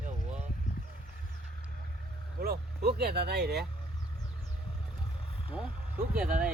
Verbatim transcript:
બોલો શું કહેતા હતા એ રે હું શું કહેતા હતા